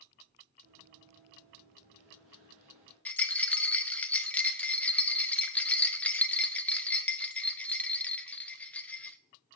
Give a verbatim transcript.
(no speech)